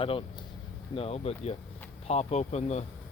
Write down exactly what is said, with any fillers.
I don't know, but you pop open the